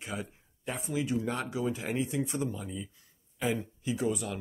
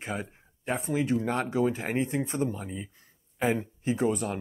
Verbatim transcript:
cut. Definitely do not go into anything for the money. And he goes on